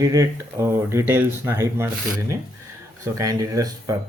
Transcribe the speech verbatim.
Candidate ಡೀಟೇಲ್ಸ್ನ hide ಮಾಡ್ತಿದ್ದೀನಿ. So candidates